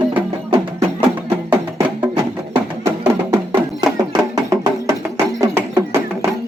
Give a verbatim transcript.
(no speech)